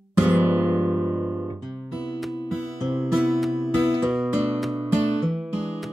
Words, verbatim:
(no speech)